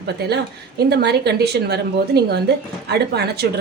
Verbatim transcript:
பார்த்தீங்களா? இந்த மாதிரி கண்டிஷன் வரும்போது நீங்கள் வந்து அடுப்பை அணைச்சி விடுறது